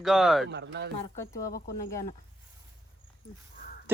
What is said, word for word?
God. Market coba aku nagyan.